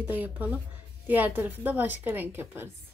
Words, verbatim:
da yapalım. Diğer tarafı da başka renk yaparız.